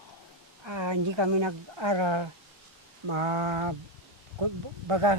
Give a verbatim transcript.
uh, hindi kami nag-aral, ma baga